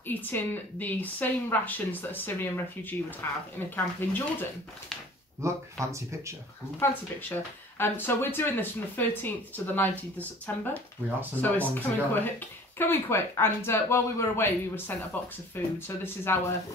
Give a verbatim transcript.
eating the same rations that a Syrian refugee would have in a camp in Jordan. Look, fancy picture. Ooh. Fancy picture. Um, so we're doing this from the thirteenth to the nineteenth of September. We are, so, so it's coming quick. Coming quick. And uh, while we were away, we were sent a box of food. So this is our